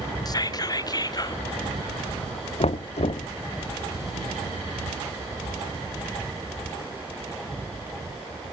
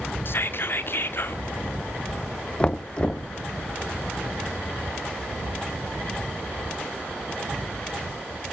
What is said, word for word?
Seiko Mexico.